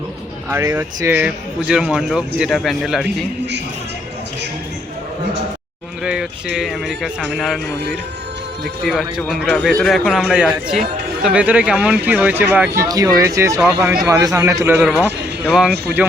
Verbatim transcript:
আর এই হচ্ছে পুজোর মণ্ডপ, যেটা প্যান্ডেল আর কি। বন্ধুরা এই হচ্ছে আমেরিকার স্বামীনারায়ণ মন্দির, দেখতেই পাচ্ছ বন্ধুরা। ভেতরে এখন আমরা যাচ্ছি, তো ভেতরে কেমন কি হয়েছে বা কি কি হয়েছে সব আমি তোমাদের সামনে তুলে ধরবো, এবং পুজো